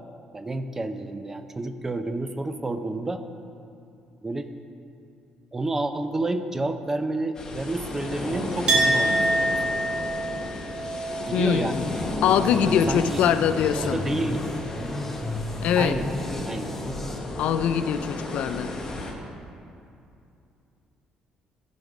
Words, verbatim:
ya denk geldiğimde, yani çocuk gördüğümde, soru sorduğumda böyle onu algılayıp cevap vermeli, verme sürelerinin çok uzun olması. Gidiyor yani. Algı gidiyor sanki çocuklarda diyorsun. O da değil. Evet. Aynen. Aynen. Algı gidiyor çocuklarda.